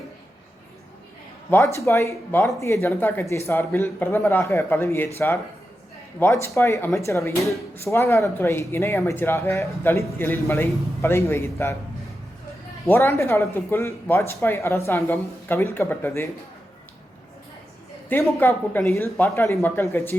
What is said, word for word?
வாஜ்பாய் பாரதிய ஜனதா கட்சி சார்பில் பிரதமராக பதவியேற்றார். வாஜ்பாய் அமைச்சரவையில் சுகாதாரத்துறை இணை அமைச்சராக தலித் எழில்மலை பதவி வகித்தார். ஓராண்டு காலத்துக்குள் வாஜ்பாய் அரசாங்கம் கவிழ்க்கப்பட்டது. திமுக கூட்டணியில் பாட்டாளி மக்கள் கட்சி